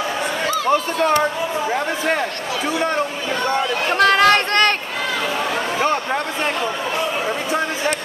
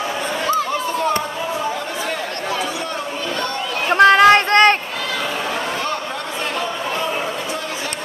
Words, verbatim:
Close the guard. Grab his head. Do not open the guard. Come on, Isaac. No, grab his ankle.